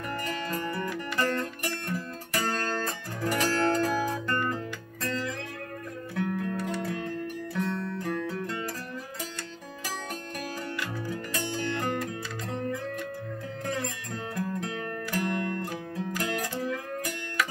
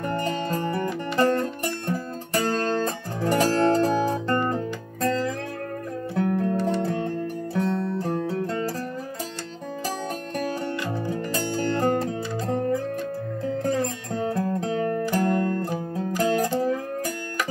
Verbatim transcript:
(no speech)